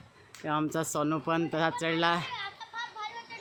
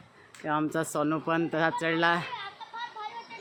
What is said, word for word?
आमचा सोनू पण तसा चढला.